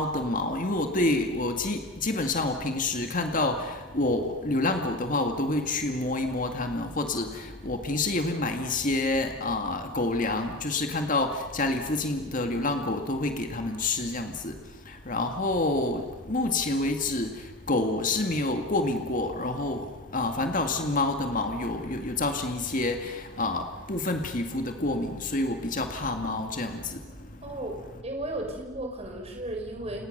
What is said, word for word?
的毛，因为我对我基基本上我平时看到我流浪狗的话，我都会去摸一摸它们，或者我平时也会买一些啊、呃、狗粮，就是看到家里附近的流浪狗都会给它们吃这样子。然后目前为止狗是没有过敏过，然后啊、呃、反倒是猫的毛有有有造成一些啊、呃、部分皮肤的过敏，所以我比较怕猫这样子。哦，因为我有听过，可能是因为